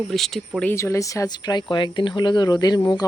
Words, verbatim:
বৃষ্টি পড়েই চলেছে আজ প্রায় কয়েকদিন হলো তো রোদের মুখ